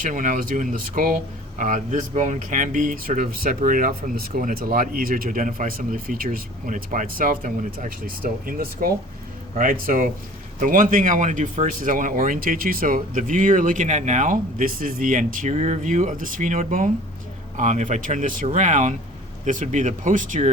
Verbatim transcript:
When I was doing the skull, uh, this bone can be sort of separated out from the skull, and it's a lot easier to identify some of the features when it's by itself than when it's actually still in the skull. All right, so the one thing I want to do first is I want to orientate you. So the view you're looking at now, this is the anterior view of the sphenoid bone. Um, if I turn this around, this would be the posterior